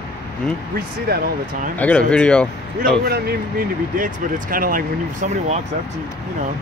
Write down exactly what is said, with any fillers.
Hmm? We see that all the time. I got so a video. We don't, we don't mean, mean to be dicks, but it's kind of like when you, somebody walks up to you, you know.